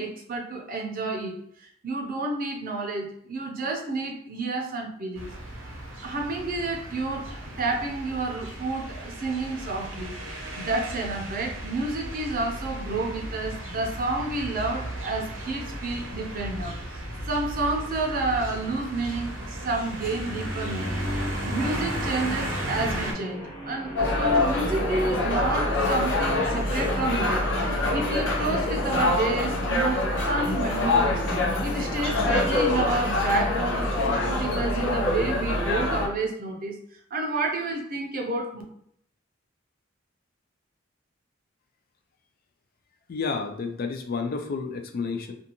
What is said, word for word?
expert to enjoy it. You don't need knowledge, you just need ears and feelings. Humming is a tune, tapping your foot, singing softly. That's enough, right? Music is also grow with us. The song we love as kids feel different now. Some songs are uh, lose meaning, some gain deeper meaning. Music changes as we change, and uh, music is not something separate from life. It is close with our days, moods, and memories. It stays quietly in our background, because in a way we don't always notice. And what you will think about. Yeah, th- that is wonderful explanation.